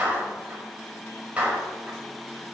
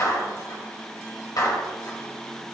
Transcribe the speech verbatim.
(no speech)